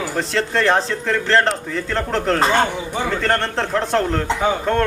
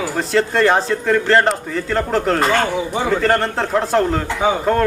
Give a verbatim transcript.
शेतकरी हा शेतकरी ब्रँड असतो हे तिला कुठं कळलं. मी तिला नंतर खडसावलं खवळ